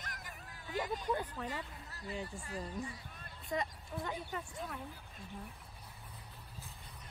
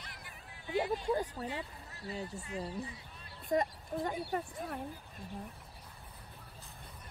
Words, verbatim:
Have you ever caught a swineherd? Yeah, just then. Um... So, was that your first time? Uh-huh.